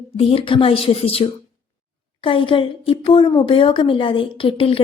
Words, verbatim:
ദീർഘമായി ശ്വസിച്ചു. കൈകൾ ഇപ്പോഴും ഉപയോഗമില്ലാതെ കെട്ടിൽ